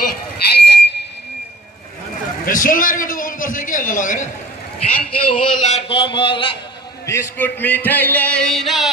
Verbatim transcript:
सोलबारको डुबाउनुपर्छ कि होला लगेर खान्थ्यो होला कमला बिस्कुट मिठाई ल्याइन